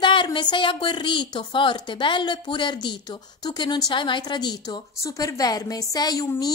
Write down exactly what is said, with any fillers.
Verme, sei agguerrito, forte, bello e pure ardito, tu che non ci hai mai tradito. Super verme, sei un mito.